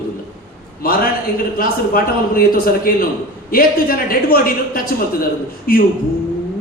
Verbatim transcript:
ಮರಣ ಇಂಕಡ ಕ್ಲಾಸ್ ಪಾಠ ಮಲ್ಪನ ಏತೋ ಸಲ ಕೇಳಿ ನೋಡು ಏತು ಜನ ಡೆಡ್ ಬಾಡಿಲು ಟಚ್ ಮಾಡ್ತಿದ್ದಾರೆ ಇವು